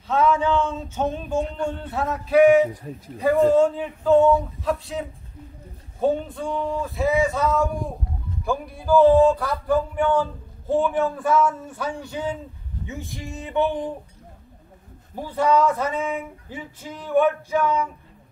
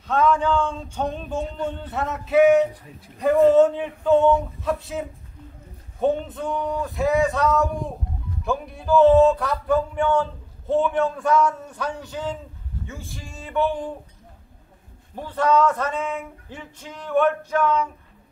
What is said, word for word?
한양 정동문 산악회 회원 일동 합심 공수 세사후 경기도 가평면 호명산 산신 유시보우 무사산행 일치월장